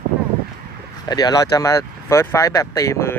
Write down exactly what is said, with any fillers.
แล้วเดี๋ยวเราจะมาเฟิร์สไฟท์แบบตีมือ